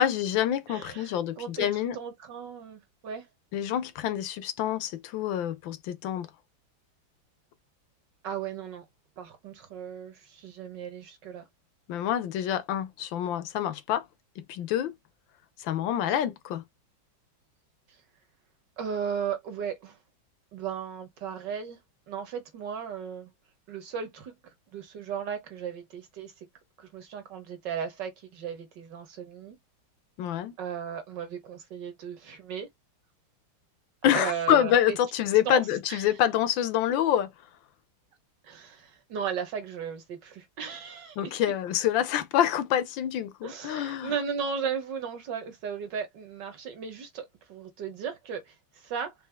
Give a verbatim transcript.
Ah, j'ai jamais compris, genre depuis Quand tu es tout le gamine temps en train, heu ouais? les gens qui prennent des substances et tout, heu, pour se détendre. Ah ouais, non, non. Par contre, heu, je suis jamais allée jusque-là. Mais moi, déjà un sur moi, ça marche pas et puis deux ça me rend malade, quoi. Heu, ouais. Ben, pareil. Non, en fait, moi, heu, le seul truc de ce genre-là que j'avais testé, c'est que que je me souviens quand j'étais à la fac et que j'avais des insomnies, Ouais. heu, on m'avait conseillé de fumer. Heu, Bah, des attends, tu faisais pas de substances. tu faisais pas danseuse dans l'eau, heu? Non, à la fac, je faisais plus. OK, ouais, parce que là, c'est pas compatible du coup. Non, non, non, j'avoue, non, ça ça aurait pas marché. Mais juste pour te dire que ça